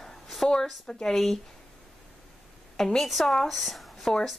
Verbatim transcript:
four spaghetti and meat sauce, four